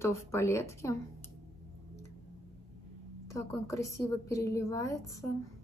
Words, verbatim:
то в палетке. Так он красиво переливается.